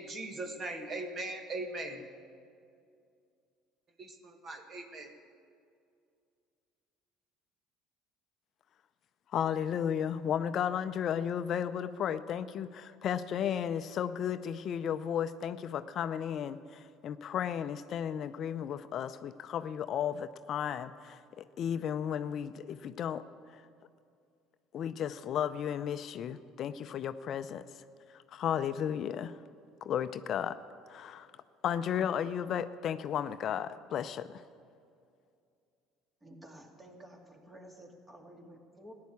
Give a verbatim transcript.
In Jesus' name, amen, amen. Release my mic, amen. Hallelujah. Woman of God, Andrea, are you available to pray? Thank you, Pastor Ann. It's so good to hear your voice. Thank you for coming in and praying and standing in agreement with us. We cover you all the time, even when we, if you don't, we just love you and miss you. Thank you for your presence. Hallelujah. Glory to God. Andrea, are you available? Thank you, woman of God. Bless you. Thank God. Thank God for the prayers that already went forth.